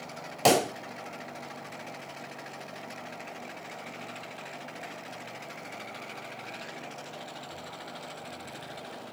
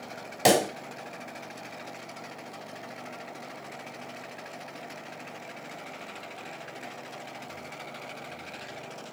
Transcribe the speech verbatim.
(no speech)